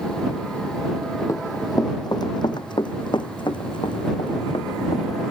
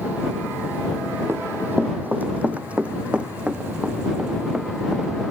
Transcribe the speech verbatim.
(no speech)